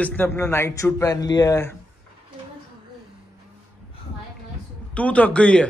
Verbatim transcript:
इसने अपना night suit पहन लिया है। तू थक गई है?